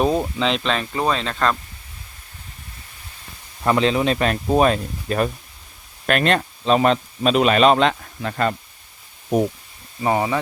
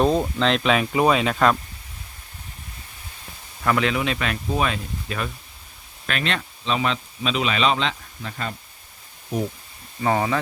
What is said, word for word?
รู้ในแปลงกล้วยนะครับทำมาเรียนรู้ในแปลงกล้วยเดี๋ยวแปลงเนี้ยเรามามาดูหลายรอบแล้วนะครับปลูกหน่อน่า